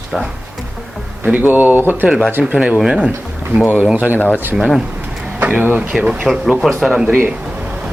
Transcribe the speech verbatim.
그리고 호텔 맞은편에 보면은 뭐 영상에 나왔지만은 이렇게 로컬, 로컬 사람들이